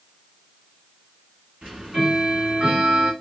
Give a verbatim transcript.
(no speech)